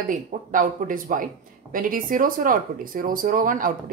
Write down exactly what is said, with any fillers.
the input, the output is Y. When it is zero zero, output is zero zero one, output